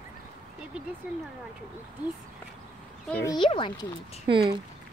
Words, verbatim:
Maybe this one don't want to eat. These, maybe Sorry? you want to eat. Hmm.